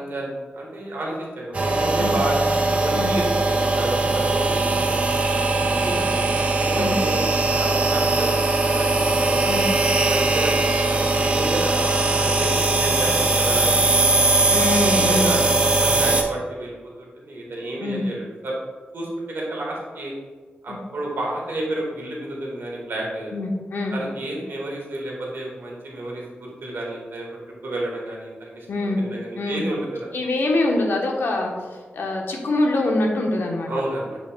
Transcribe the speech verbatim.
గారు అన్నీ ఆలోచించాను. అంటే బాగా ఒక ఇల్లు తీసుకుంటారు. మనము ఇల్లు తీసుకుంటాము. దాంట్లో మనము మంచిగా ఏదైనా ఎంజాయ్ చేయడానికి ఏదైనా బ్యాచ్ పార్టీ వెళ్ళిపోతుంటుంది. ఏదైనా ఏమీ ఎంజాయ్ చేయడు. సర్ చూసుకుంటే గనుక లాస్ట్‌కి అప్పుడు పాతగా అయిపోయిన ఒక ఇల్లు మిగులుతుంది గానీ ఫ్లాట్. హ్మ్. హ్మ్. తనకి ఏది మెమోరీస్ లేకపోతే ఒక మంచి మెమోరీస్ గుర్తులు గాని, లేకపోతే ట్రిప్ వెళ్ళడం గాని, తనకిష్టమైన హ్మ్. తినడం గాని హ్మ్. ఇవేది ఉండదు కదా! ఇవేమీ ఉండదు. అదొక ఆహ్, చిక్కుముడిలో ఉన్నట్టు ఉంటదన్నమాట. అవునన్నమాట.